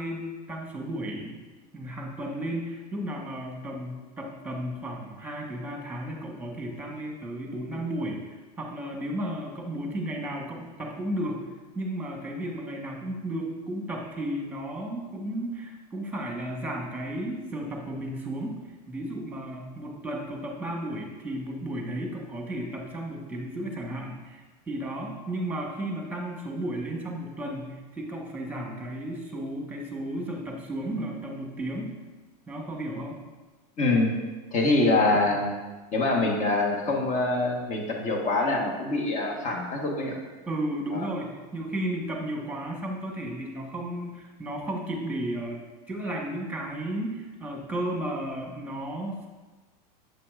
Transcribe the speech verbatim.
lên, tăng số buổi hàng tuần lên. Lúc nào mà tầm tập tầm khoảng hai đến ba tháng thì cậu có thể tăng lên tới bốn năm buổi. Hoặc là nếu mà cậu muốn thì ngày nào cậu tập cũng được. Nhưng mà cái việc mà ngày nào cũng được cũng tập thì nó cũng cũng phải là giảm cái giờ tập của mình xuống. Ví dụ mà một tuần cậu tập ba buổi thì một buổi đấy cậu có thể tập trong một tiếng rưỡi chẳng hạn. Thì đó, nhưng mà khi mà tăng số buổi lên trong một tuần thì cậu phải giảm cái số cái số giờ tập xuống là tầm một tiếng. Đó, có hiểu không? Ừ, thế thì là nếu mà mình à, không à, mình tập nhiều quá là nó cũng bị à, phản tác dụng đấy nhỉ? Ừ, đúng rồi. Nhiều khi mình tập nhiều quá xong cơ thể mình nó không nó không kịp để uh, chữa lành những cái uh, cơ mà nó